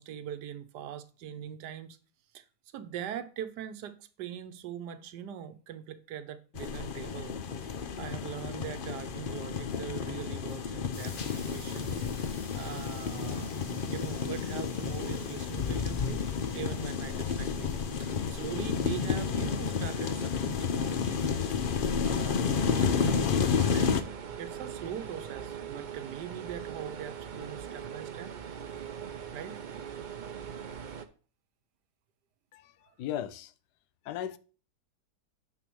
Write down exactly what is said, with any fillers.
stability in fast changing times. So that difference explains so much, you know, conflict at the dinner table. I have learned that arguing logical really works in that situation. Uh, you know, what helps more is listening patiently, even when I disagree. Slowly, they have, you know, started coming small changes uh, in communication. It's a slow process, but maybe that how gaps grow step by step, right? Yes, and I